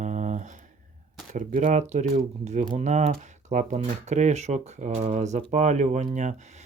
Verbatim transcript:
карбюраторів, двигуна, клапанних кришок, запалювання,